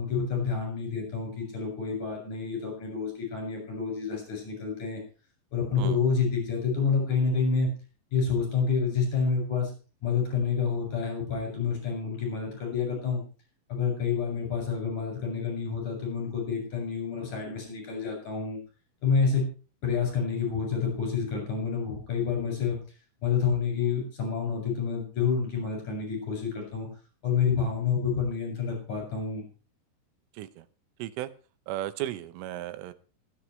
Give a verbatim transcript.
उनकी तरफ ध्यान नहीं देता हूँ कि चलो कोई बात नहीं, ये तो अपने रोज़ की कहानी है, अपने रोज़ इस रास्ते से निकलते हैं और अपन को हुँ, रोज़ ही दिख जाते हैं। तो मतलब कहीं न कहीं मैं ये सोचता हूँ कि जिस टाइम मेरे पास मदद करने का होता है उपाय, तो मैं उस टाइम उनकी मदद कर दिया करता हूँ। अगर कई बार मेरे पास अगर मदद करने का नहीं होता, तो मैं उनको देखता नहीं हूँ, मतलब साइड में से निकल जाता हूँ। तो मैं ऐसे प्रयास करने की बहुत ज़्यादा कोशिश करता हूँ। मतलब वो कई बार मेरे से मदद होने की संभावना होती है, तो मैं ज़रूर उनकी मदद करने की कोशिश करता हूँ और मेरी भावनाओं के ऊपर नियंत्रण रख पाता हूँ। ठीक है, ठीक है। अ, चलिए मैं अ